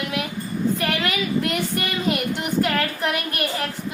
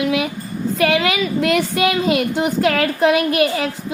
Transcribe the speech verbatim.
में seven base same है तो उसका ऐड करेंगे एक्स